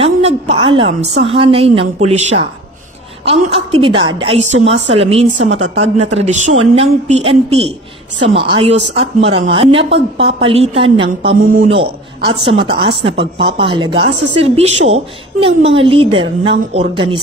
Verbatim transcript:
ang nagpaalam sa hanay ng pulisya. Ang aktibidad ay sumasalamin sa matatag na tradisyon ng P N P sa maayos at marangal na pagpapalitan ng pamumuno at sa mataas na pagpapahalaga sa serbisyo ng mga lider ng organisasyon.